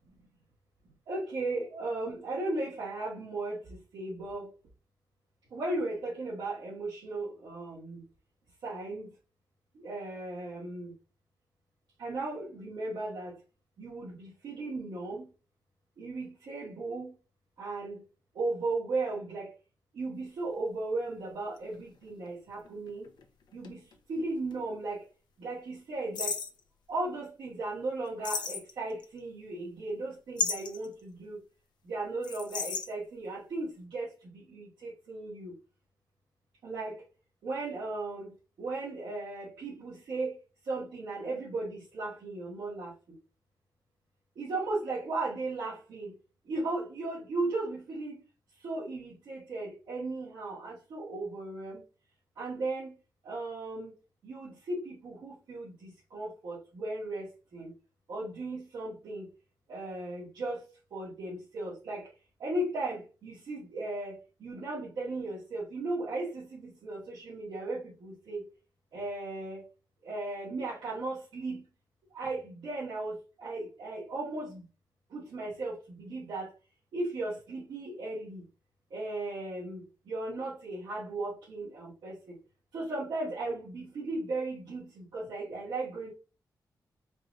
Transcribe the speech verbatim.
Okay, um, I don't know if I have more to say, but when we were talking about emotional um signs, um, I now remember that you would be feeling numb, irritable, and overwhelmed. Like you'll be so overwhelmed about everything that is happening. You'll be feeling numb, like like you said, like all those things are no longer exciting you again. Those things that you want to do, they are no longer exciting you, and things gets to be irritating you, like when um when uh, people say something and everybody's laughing, you're not laughing. It's almost like, why are they laughing? You know, you you just be feeling so irritated anyhow and so overwhelmed. And then um you would see people who feel discomfort when resting or doing something uh just for themselves. Like anytime you see, uh you now be telling yourself, you know, I used to see this thing on social media where people say, uh uh me, I cannot sleep. I then I was I I almost put myself to believe that if you're sleeping early, um you're not a hardworking um person. So sometimes I would be feeling very guilty because I, I like going